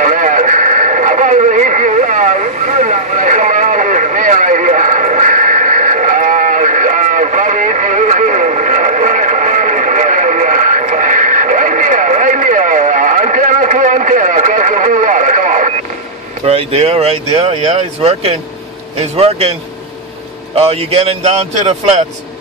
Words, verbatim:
I probably will hit you uh, good now when I come around this bend right here. Uh, uh, probably hit you good when I come around this bend right here. Right there, right there. Uh, antenna to antenna across the blue water. Come on. Right there, right there. Yeah, it's working. It's working. Oh, uh, you're getting down to the flats.